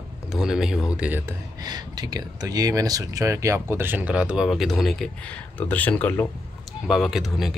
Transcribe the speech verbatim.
धोने में ही भोग दिया जाता है। ठीक है, तो ये मैंने सोचा कि आपको दर्शन करा दूँ बाबा के धोने के, तो दर्शन कर लो बाबा के धोने के।